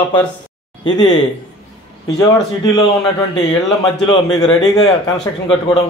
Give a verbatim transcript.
ఇది విజయవాడ సిటీలో ఉన్నటువంటి ఇళ్ల మధ్యలో మీకు రెడీగా కన్స్ట్రక్షన్ కట్టుకోవడం